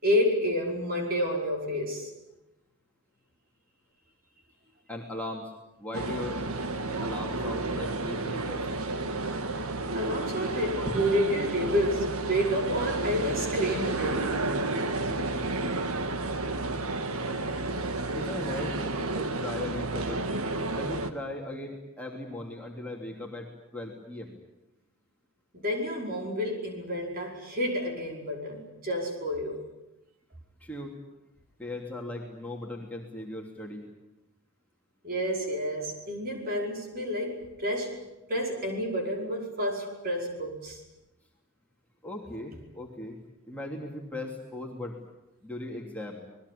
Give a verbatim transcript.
eight a m. Monday on your face. And alarms. Why do your alarm sound like sleep instructions? Alarms are like curated labels. Wake up or I will scream. If I had a cry against the world, I would cry again every morning until I wake up at twelve p m. Then your mom will invent a hit again button just for you. True, parents are like no button can save your study. Yes, yes. Indian parents be like press press any button but first press books. Okay, okay. Imagine if you press pause but during exam.